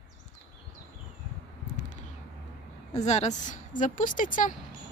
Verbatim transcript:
Зараз запуститься.